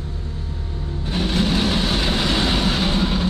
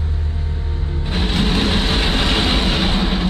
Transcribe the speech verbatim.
(no speech)